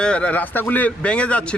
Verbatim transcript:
রাস্তাগুলি ভেঙে যাচ্ছিল।